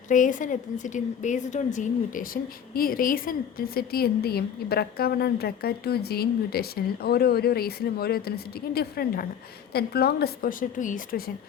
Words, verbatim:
Race and ethnicity based on gene mutation. ഈ race and ethnicity എന്ത് ചെയ്യും, ഈ B R C one and B R C to gene മ്യൂട്ടേഷനിൽ ഓരോ ഓരോ റേസിലും ഓരോ എത്തനിസിറ്റിക്കും ഡിഫറെൻ്റ് ആണ്. Then prolonged exposure to oestrogen.